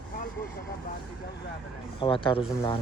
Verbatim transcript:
havo tarozimlarni